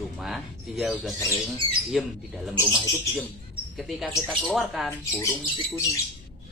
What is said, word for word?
rumah, dia udah sering diem di dalam rumah itu diem. Ketika kita keluarkan, burung mesti bunyi.